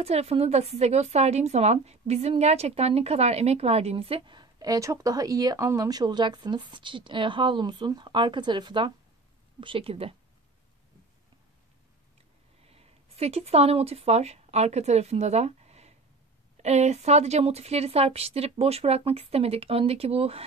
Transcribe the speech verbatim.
tarafını da size gösterdiğim zaman bizim gerçekten ne kadar emek verdiğimizi e, çok daha iyi anlamış olacaksınız. E, havlumuzun arka tarafı da bu şekilde. sekiz tane motif var arka tarafında da. Ee, sadece motifleri serpiştirip boş bırakmak istemedik. Öndeki bu